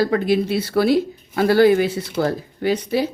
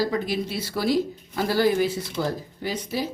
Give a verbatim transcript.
గిన్నె తీసుకొని అందులో వేసేసుకోవాలి. వేస్తే